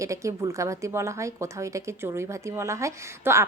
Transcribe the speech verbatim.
এটাকে ভুলকা ভাতি বলা হয়, কোথাও এটাকে চড়ুই ভাতি বলা হয়। তো